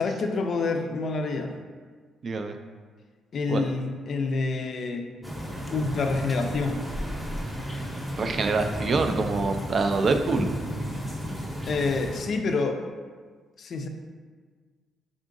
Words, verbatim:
¿Sabes qué otro poder molaría? Dígame. El, bueno. el de ultra regeneración. Regeneración, como a Deadpool. Eh, sí, pero sin,